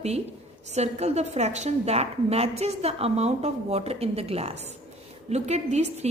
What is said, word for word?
P, circle the fraction that matches the amount of water in the glass. Look at these three